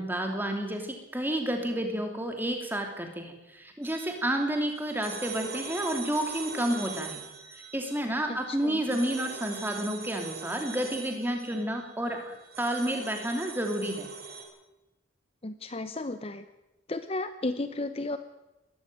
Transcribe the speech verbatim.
बागवानी जैसी कई गतिविधियों को एक साथ करते हैं। जैसे आमदनी के रास्ते बढ़ते हैं और जोखिम कम होता है। इसमें ना अच्छा। अपनी ज़मीन और संसाधनों के अनुसार गतिविधियां चुनना और तालमेल बैठाना ज़रूरी है। अच्छा, ऐसा होता है। तो क्या एकीकृत